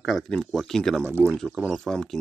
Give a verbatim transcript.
lakini kwa kinga na magonjwa. Kama unafahamu